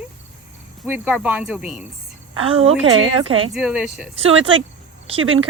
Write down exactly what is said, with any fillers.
with garbanzo beans. Oh, okay, which is okay. delicious. So it's like Cuban